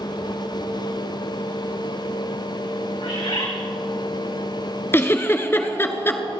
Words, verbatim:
(no speech)